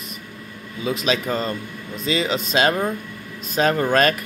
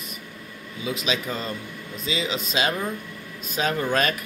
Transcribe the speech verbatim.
Looks like a, was it a server? Server rack.